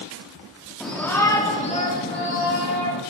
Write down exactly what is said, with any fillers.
(no speech)